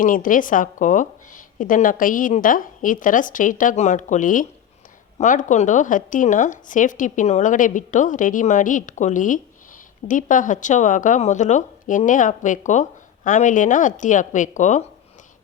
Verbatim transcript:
ಏನಿದ್ರೆ ಸಾಕು. ಇದನ್ನು ಕೈಯಿಂದ ಈ ಥರ ಸ್ಟ್ರೈಟಾಗಿ ಮಾಡ್ಕೊಳ್ಳಿ. ಮಾಡಿಕೊಂಡು ಹತ್ತಿನ ಸೇಫ್ಟಿ ಪಿನ್ ಒಳಗಡೆ ಬಿಟ್ಟು ರೆಡಿ ಮಾಡಿ ಇಟ್ಕೊಳ್ಳಿ. ದೀಪ ಹಚ್ಚೋವಾಗ ಮೊದಲು ಎಣ್ಣೆ ಹಾಕಬೇಕು, ಆಮೇಲೇನ ಹತ್ತಿ ಹಾಕಬೇಕು.